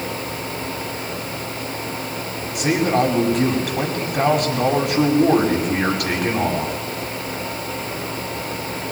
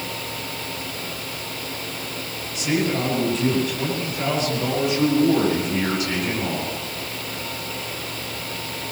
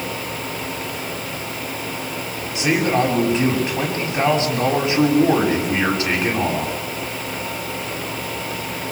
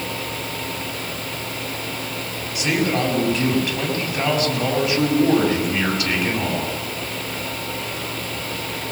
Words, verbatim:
Say that I will give twenty thousand dollars reward if we are taken off.